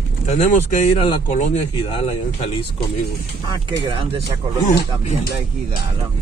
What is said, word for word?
Tenemos que ir a la colonia Ejidal, allá en Jalisco, amigos. Ah, qué grande esa colonia también, la Ejidal, amigo.